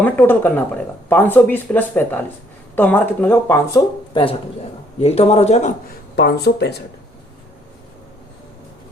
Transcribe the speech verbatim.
हमें टोटल करना पड़ेगा। पाँच सौ बीस प्लस पैंतालीस तो हमारा कितना हो जाएगा, पाँच सौ पैंसठ हो जाएगा। यही तो हमारा हो जाएगा पाँच सौ पैंसठ।